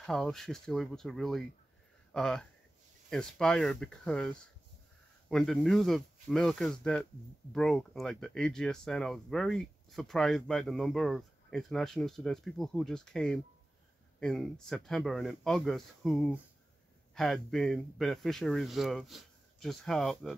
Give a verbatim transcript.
how she's still able to really uh, inspire, because when the news of Milka's death broke, like the A G S N, I was very surprised by the number of international students, people who just came in September and in August, who had been beneficiaries of just how the,